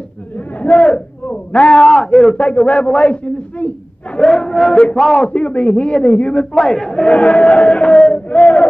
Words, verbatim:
No. Now, it'll take a revelation to see. Because he'll be hid in human flesh.